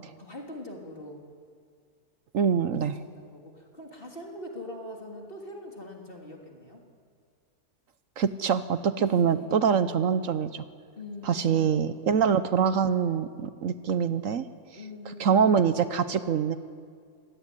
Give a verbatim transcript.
더 활동적으로 음 네. 그럼 다시 한국에 돌아와서는 또 새로운 전환점이었겠네요? 그쵸. 어떻게 보면 또 다른 전환점이죠. 음. 다시 옛날로 돌아간 느낌인데 그 음. 경험은 이제 가지고 있는